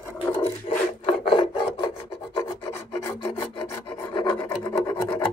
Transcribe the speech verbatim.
(no speech)